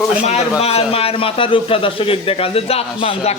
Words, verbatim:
মায়ের মাথার রূপটা দর্শক দেখান যে জাতমান যাকে